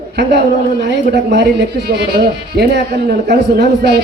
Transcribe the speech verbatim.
ಹಂಗ ಅವನು ನಾಯಿ ಗುಡಕ್ಕೆ ಮಾರಿ ಲೆಕ್ಕಿಸ್ಕೊಬಿಡೋದು ಏನೇ ಹಾಕಲ್ಲಿ ನನ್ನ ಕನಸು ನನಸ್ದಾಗ